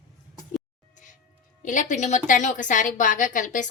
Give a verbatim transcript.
ఇలా పిండి మొత్తాన్ని ఒకసారి బాగా కలిపేసి